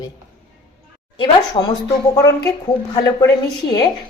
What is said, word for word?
এবার সমস্ত উপকরণকে খুব ভালো করে মিশিয়ে